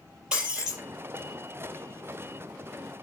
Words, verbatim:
(no speech)